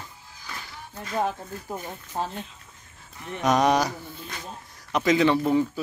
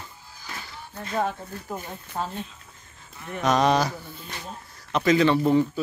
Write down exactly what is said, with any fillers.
Naga ako dito, kami. Ah, apel din ang bungtod.